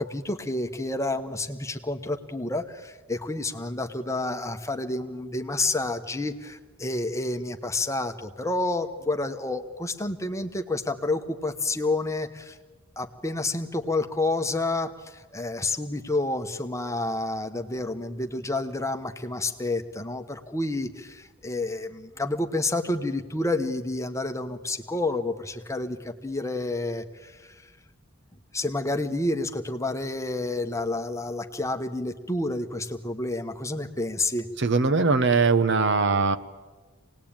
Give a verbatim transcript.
Capito che che era una semplice contrattura e quindi sono andato da a fare dei un dei massaggi e e mi è passato. Però guarda, ho costantemente questa preoccupazione, appena sento qualcosa, ehm, subito insomma davvero me vedo già il dramma che m'aspetta, no, per cui, ehm, avevo pensato addirittura di di andare da uno psicologo per cercare di capire se magari lì riesco a trovare la la la la chiave di lettura di questo problema. Cosa ne pensi? Secondo me non è una